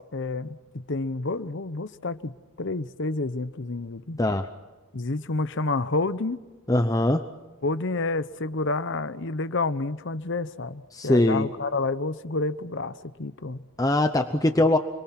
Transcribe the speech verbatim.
é, que tem, vou, vou, vou citar aqui três, três exemplos aqui. Tá. Existe uma que chama holding. Aham. Holding é segurar ilegalmente um adversário. Você agarra o Sei. cara lá e vou segurar ele pro braço aqui, pronto. Ah, tá. Porque tem o, lo-